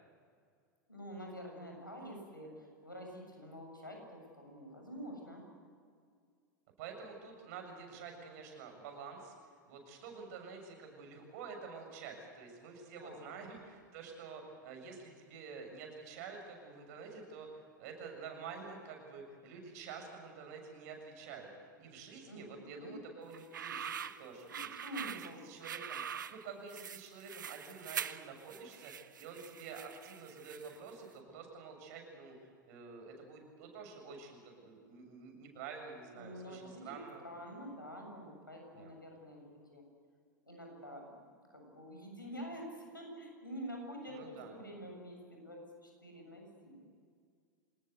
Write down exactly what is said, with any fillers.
Ну, наверное, да. Если выразительно молчать, то вполне возможно. Поэтому тут надо держать, конечно, баланс. Вот что в интернете как бы легко- это молчать. То есть мы все вот знаем то, что, э, если тебе не отвечают как бы в интернете, то это нормально, как бы люди часто в интернете не отвечают. И в жизни, вот я думаю, такого не получится тоже. То есть, если ты с человеком, ну, как бы если ты с человеком один на один находишься, и он тебе активно задает вопросы, то просто молчать, ну, э, это будет, ну, тоже очень как бы н н неправильно, не знаю, с очень Немножко странно. странно, да, ну, поэтому, Да. наверное, люди иногда как бы уединяются и не находят Ну да. время вместе двадцать четыре на семь.